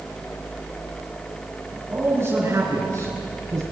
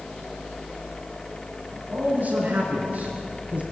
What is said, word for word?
All this unhappiness is